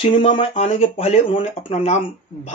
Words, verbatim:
cinema में आने के पहले उन्होंने अपना नाम